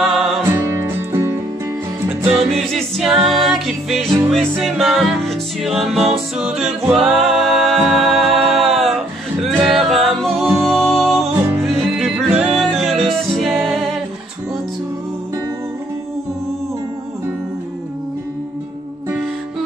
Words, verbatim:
d'un musicien qui fait jouer ses mains sur un morceau de bois. Leur amour plus bleu que le ciel autour.